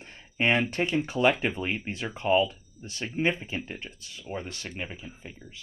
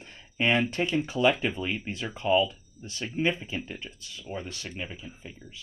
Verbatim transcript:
And taken collectively, these are called the significant digits, or the significant figures.